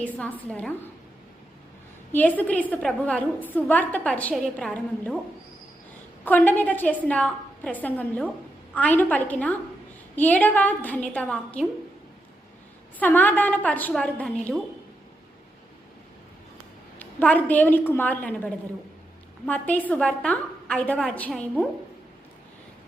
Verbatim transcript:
విశ్వాసులారా, యేసుక్రీస్తు ప్రభువారు సువార్త పరిచర్య ప్రారంభంలో కొండ మీద చేసిన ప్రసంగంలో ఆయన పలికిన ఏడవ ధన్యత వాక్యం, సమాధాన పరచువారు ధన్యులు, వారు దేవుని కుమారులు అనబడదరు. మత్తయి సువార్త ఐదవ అధ్యాయము